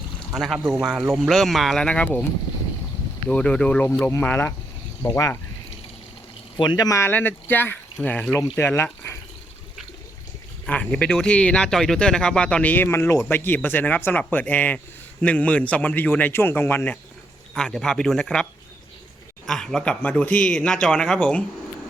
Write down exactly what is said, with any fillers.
นะครับดูมาลมเริ่มมาแล้วนะครับผมดูดูดูลมลมมาแล้วบอกว่าฝนจะมาแล้วนะจ๊ะเนี่ยลมเตือนละอ่ะนี่ไปดูที่หน้าจออินดูเตอร์นะครับว่าตอนนี้มันโหลดไปกี่เปอร์เซ็นต์นะครับสำหรับเปิดแอร์หนึ่งหมื่นสองพัน บี ที ยู ในช่วงกลางวันเนี่ยอ่ะเดี๋ยวพาไปดูนะครับอ่ะเรากลับมาดูที่หน้าจอนะครับผม